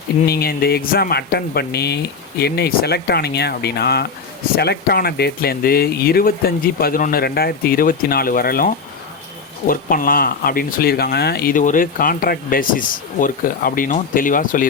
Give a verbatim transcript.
நீங்கள் இந்த exam attend பண்ணி என்னை செலக்ட் ஆனீங்க அப்படின்னா செலக்ட் ஆன டேட்லேருந்து இருபத்தஞ்சி பதினொன்று ரெண்டாயிரத்தி இருபத்தி நாலு வரலும் ஒர்க் பண்ணலாம் அப்படின்னு சொல்லியிருக்காங்க. இது ஒரு கான்ட்ராக்ட் பேசிஸ் ஒர்க்கு அப்படின்னும் தெளிவாக சொல்லியிருக்காங்க.